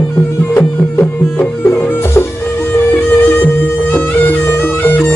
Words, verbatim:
(no speech)